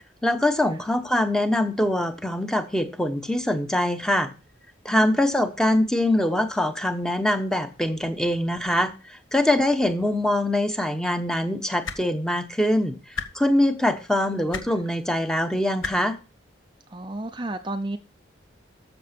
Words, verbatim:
แล้วก็ส่งข้อความแนะนำตัวพร้อมกับเหตุผลที่สนใจค่ะถามประสบการณ์จริงหรือว่าขอคำแนะนำแบบเป็นกันเองนะคะก็จะได้เห็นมุมมองในสายงานนั้นชัดเจนมากขึ้นคุณมีแพลตฟอร์มหรือว่ากลุ่มในใจแล้วหรือยังคะอ๋อค่ะตอนนี้